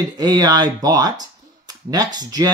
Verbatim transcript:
A I bot, next gen